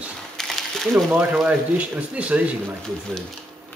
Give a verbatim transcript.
In a microwave dish, and it's this easy to make good food.